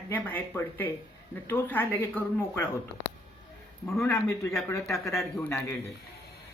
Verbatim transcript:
बाहेर पडते न तोच हा लगे करून मोकळा होतो. म्हणून आम्ही तुझ्याकडे तक्रार घेऊन आलेलो आहे.